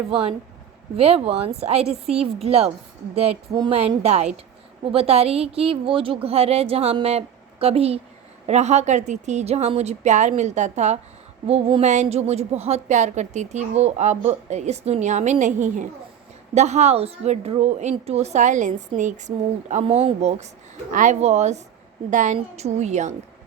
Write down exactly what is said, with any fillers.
One where once I received love that woman died। वो बता रही है कि वो जो घर है जहाँ मैं कभी रहा करती थी, जहाँ मुझे प्यार मिलता था, वो वुमेन जो मुझे बहुत प्यार करती थी वो अब इस दुनिया में नहीं है। The house withdrew into silence, snakes moved among books, I was then too young।